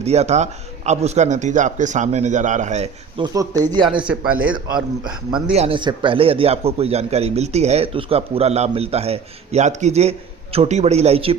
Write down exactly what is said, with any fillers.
दिया था, अब उसका नतीजा आपके सामने नज़र आ रहा है। दोस्तों, तेज़ी आने से पहले और मंदी आने से पहले यदि आपको कोई जानकारी मिलती है तो उसका पूरा लाभ मिलता है। याद कीजिए, छोटी बड़ी इलायची